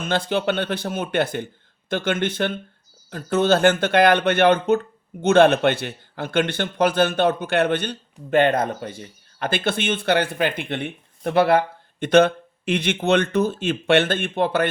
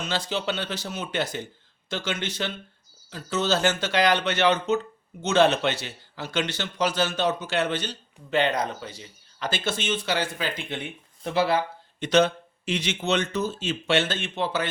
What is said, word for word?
पन्नास किंवा पन्नासपेक्षा मोठे असेल तर कंडिशन ट्रू झाल्यानंतर काय आलं पाहिजे, आउटपुट गुड आलं पाहिजे. आणि कंडिशन फॉल्स झाल्यानंतर आउटपुट काय आलं पाहिजे, बॅड आलं पाहिजे. आता हे कसं यूज करायचं प्रॅक्टिकली तर बघा, इथं इज इक्वल टू इफ, पहिल्यांदा इफ वापरायचं.